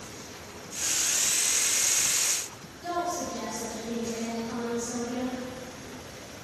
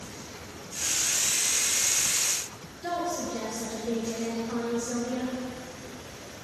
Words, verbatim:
Don't suggest such a thing to mankind, Sonia.